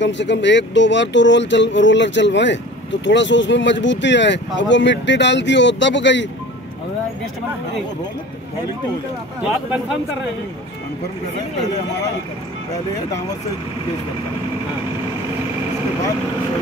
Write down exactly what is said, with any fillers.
कम से कम एक दो बार तो रोल चल रोलर चलवाएं तो थोड़ा सा उसमें मजबूती आए। अब वो मिट्टी डाल दी हो दब गई। आप कंफर्म कर रहे हैं? कंफर्म कर रहे हैं। पहले हमारा पहले दावत से